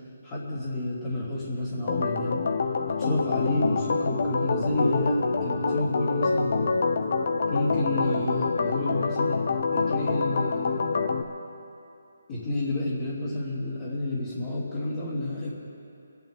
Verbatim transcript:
حد زي تامر حسني مثلا عمرو دياب اتصرف عليه موسيقى والكلام ده زي البطيرة بره مثلا. ممكن أقول له مثلا يتنقل يتنقل لباقي البلاد مثلا الأغاني اللي بيسمعوها والكلام ده ولا إيه؟